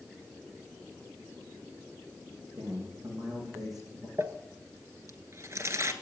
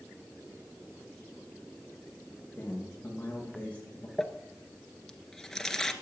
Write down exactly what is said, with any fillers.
Sim, a maior vez.